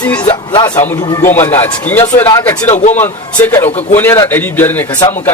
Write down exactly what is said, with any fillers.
za a samu dubu goma na a cikin ya so idan aka cire goma sai ka dauka ko naira ɗari biyar ne ka samu